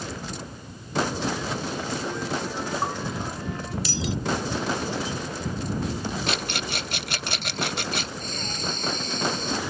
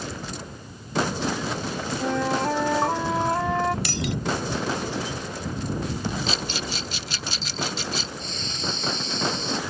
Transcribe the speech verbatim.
(no speech)